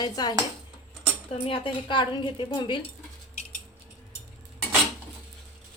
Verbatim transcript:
आहे. तर मी आता हे काढून घेते बोंबील.